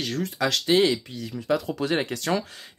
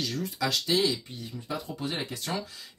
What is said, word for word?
J'ai juste acheté et puis je me suis pas trop posé la question.